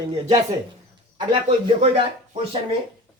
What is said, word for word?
जैसे अगला कोई देखो इधर क्वेश्चन में